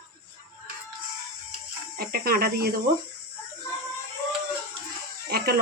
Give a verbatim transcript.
একটা কাঁটা দিয়ে দেবো, একটা